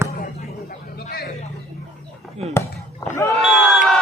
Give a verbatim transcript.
Hmm.